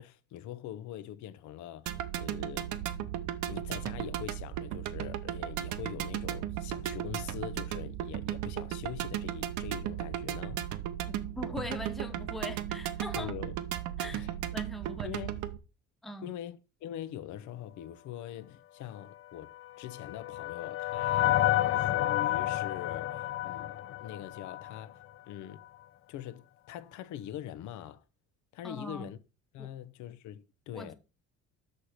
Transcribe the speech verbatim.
你说会不会就变成了，呃，你在家也会想着，就是呃也会有那种想去公司，就是也也不想休息的这一这一种感觉呢？不会，完全不会，嗯，完全不会。因为嗯因为因为有的时候，比如说像我之前的朋友，他属于是，嗯，那个叫他，嗯，就是他他是一个人嘛，他是一个哦，人，他我就是我对，